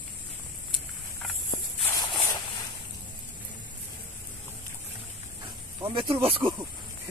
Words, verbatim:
Ambil tu bosku.